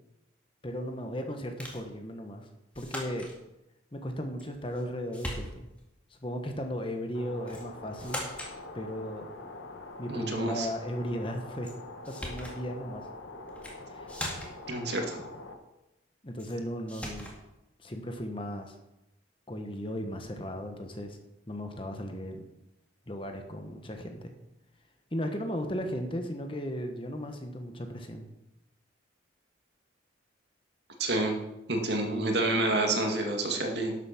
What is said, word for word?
pero no me voy a conciertos por irme nomás, porque me cuesta mucho estar alrededor de gente. Supongo que estando ebrio es más fácil, pero mi mucho primera más. ebriedad fue hace unos días nomás. Mm, cierto. Entonces no, no, siempre fui más cohibido y más cerrado, entonces no me gustaba salir de lugares con mucha gente. Y no es que no me guste la gente, sino que yo nomás siento mucha presión. Sí, entiendo. A mí también me da esa ansiedad social y